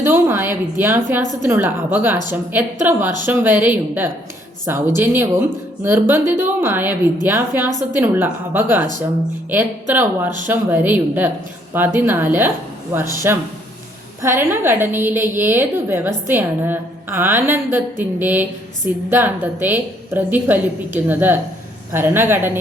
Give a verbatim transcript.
മായ വിദ്യാഭ്യാസത്തിനുള്ള അവകാശം എത്ര വർഷം വരെയുണ്ട്? സൗജന്യവും നിർബന്ധിതവുമായ വിദ്യാഭ്യാസത്തിനുള്ള അവകാശം എത്ര വർഷം വരെയുണ്ട്? പതിനാല് വർഷം. ഭരണഘടനയിലെ ഏതു വ്യവസ്ഥയാണ് ആനന്ദത്തിൻ്റെ സിദ്ധാന്തത്തെ പ്രതിഫലിപ്പിക്കുന്നത്? ഭരണഘടന